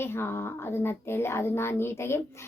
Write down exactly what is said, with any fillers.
ಅದನ್ನು ತೆಳಿ ಅದನ್ನು ನೀಟಾಗಿ